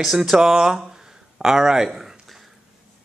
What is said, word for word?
Nice and tall. All right.